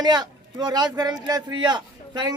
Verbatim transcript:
किंवा राजघराण्यातल्या स्त्रिया